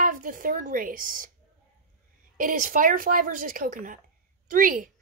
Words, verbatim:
have the third race. It is Firefly versus Coconut. Three,